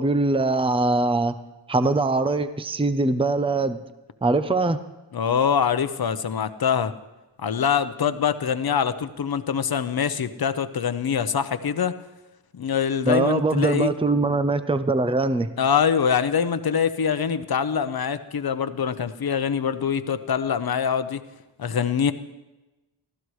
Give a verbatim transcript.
بيقول آه، حمادة عرايش سيد البلد، عارفها؟ اه عارفها سمعتها. على بتقعد بقى تغنيها على طول، طول ما انت مثلا ماشي بتاع تقعد تغنيها صح كده. اه، دايما بفضل بقى تلاقي. طول ما انا ماشي افضل اغني. ايوه يعني دايما تلاقي في اغاني بتعلق معاك كده، برضو انا كان في اغاني برضو ايه تقعد تعلق معايا، اقعد ايه اغنيها.